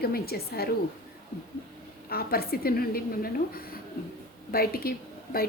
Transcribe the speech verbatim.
గమనించేశారు. ఆ పరిస్థితి నుండి మిమ్మల్ని బయటికి బయట